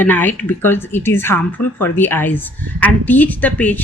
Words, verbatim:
night because it is harmful for the eyes, and teach the patient